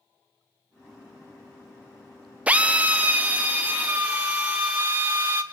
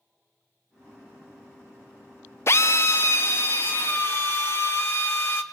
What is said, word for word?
(no speech)